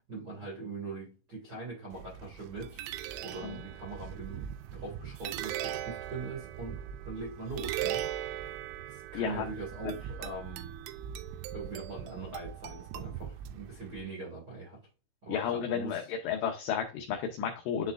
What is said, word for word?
nimmt man halt irgendwie nur die, die kleine Kameratasche mit, wo dann die Kamera mit dem draufgeschraubten Objektiv drin ist und dann legt man los. Ne? Das kann ja durchaus auch ähm, irgendwie nochmal ein Anreiz sein, dass man einfach ein bisschen weniger dabei hat. Aber ja, oder wenn man jetzt einfach sagt, ich mache jetzt Makro oder